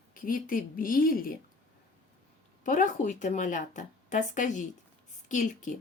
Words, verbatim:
квіти білі. Порахуйте, малята, та скажіть, скільки?